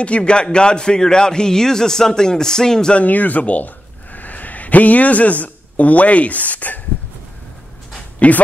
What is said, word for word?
You've got God figured out, He uses something that seems unusable. He uses waste.